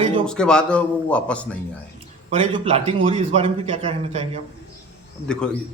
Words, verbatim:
जो उसके बाद वो वापस नहीं आए। पर ये जो प्लाटिंग हो रही है इस बारे में क्या कहना चाहेंगे आप? देखो